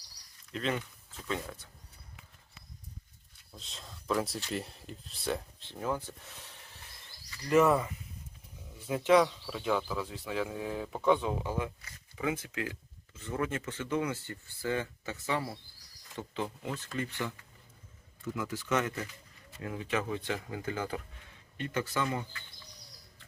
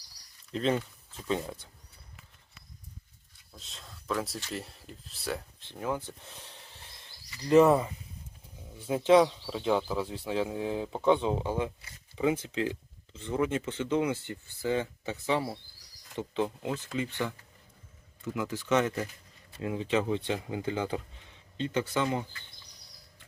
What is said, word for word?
і він зупиняється. Ось, в принципі, і все, всі нюанси. Для зняття радіатора, звісно, я не показував, але в принципі в зворотній послідовності все так само. Тобто ось кліпса, тут натискаєте, він витягується, вентилятор. І так само